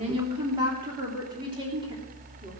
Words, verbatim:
Then you'll come back to Herbert to be taken care of. You'll